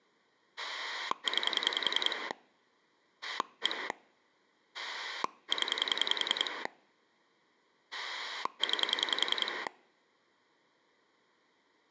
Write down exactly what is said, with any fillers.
(no speech)